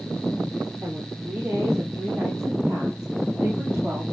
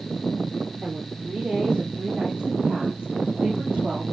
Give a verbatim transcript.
And when three days and three nights had passed, they were twelve